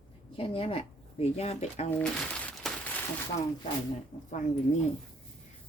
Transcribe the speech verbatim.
แค่นี้แหละเดี๋ยวย่าไปเอาเอาฟางใส่หน่อยฟางอยู่นี่